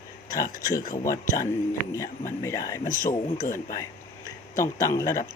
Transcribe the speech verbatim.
ถ้าชื่อเขาว่าจันทร์อย่างเงี้ยมันไม่ได้มันสูงเกินไปต้องตั้งระดับ